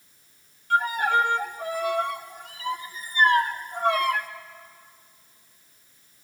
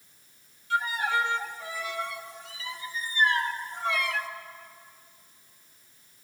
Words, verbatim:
(no speech)